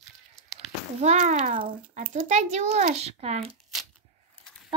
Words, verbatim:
Вау! А тут одежка.